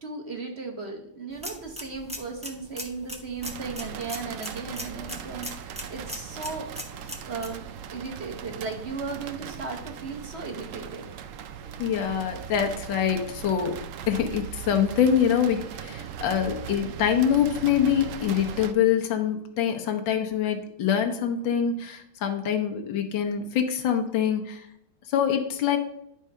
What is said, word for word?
too irritable. You know, the same person saying the same thing again and again and again. It's so uh, irritated. Like you are going to start to feel so irritated. Yeah, that's right. So it's something, you know, which uh, i- time loops may be irritable. Sometimes, sometimes we might learn something. Sometimes we can fix something. So it's like